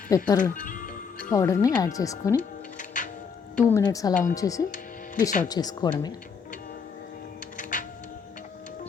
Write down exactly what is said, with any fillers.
Pepper పౌడర్ని add చేసుకొని two minutes అలా ఉంచేసి డిష్ అవుట్ చేసుకోవడమే.